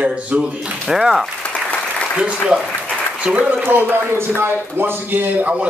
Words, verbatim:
Zuli. Yeah. Good stuff. So we're going to close out here tonight. Once again, I want to